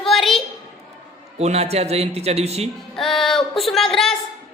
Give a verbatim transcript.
कोणाच्या जयंतीच्या दिवशी? कुसुमाग्रस.